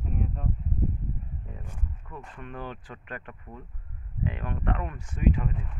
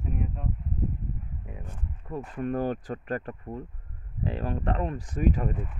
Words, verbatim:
নিয়ে এসো, খুব সুন্দর ছোট্ট একটা ফুল এবং দারুণ সুইট হবে দেখতে।